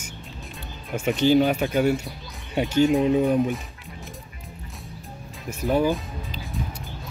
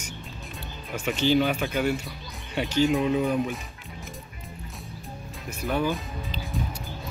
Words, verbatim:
Hasta aquí, no hasta acá adentro. Aquí luego luego dan vuelta. De este lado.